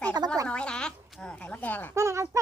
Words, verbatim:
ใส่ข้าวน้อยนะเออไข่มดแดงอ่ะ